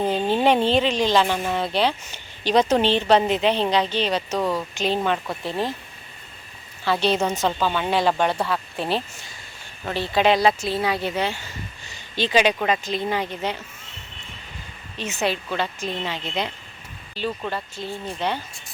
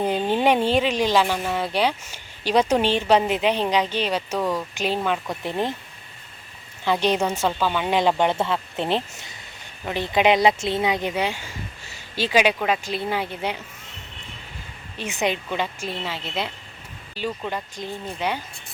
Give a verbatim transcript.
ನಿನ್ನೆ ನೀರಿರಲಿಲ್ಲ ನನಗೆ, ಇವತ್ತು ನೀರು ಬಂದಿದೆ, ಹೀಗಾಗಿ ಇವತ್ತು ಕ್ಲೀನ್ ಮಾಡ್ಕೊತೀನಿ. ಹಾಗೆ ಇದೊಂದು ಸ್ವಲ್ಪ ಮಣ್ಣೆಲ್ಲ ಬಳ್ದು ಹಾಕ್ತೀನಿ. ನೋಡಿ ಈ ಕಡೆ ಎಲ್ಲ ಕ್ಲೀನಾಗಿದೆ, ಈ ಕಡೆ ಕೂಡ ಕ್ಲೀನಾಗಿದೆ, ಈ ಸೈಡ್ ಕೂಡ ಕ್ಲೀನಾಗಿದೆ, ಇಲ್ಲೂ ಕೂಡ ಕ್ಲೀನ್ ಇದೆ.